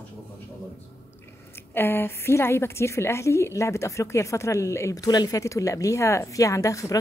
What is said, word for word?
ان شاء الله. آه في لعيبه كتير في الاهلي لعبت افريقيا الفتره البطوله اللي فاتت واللي قبليها، في عندها خبرات